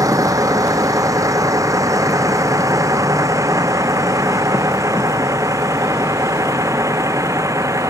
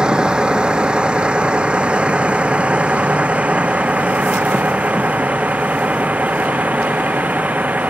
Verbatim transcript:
(no speech)